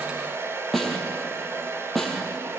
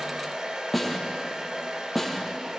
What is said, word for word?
(no speech)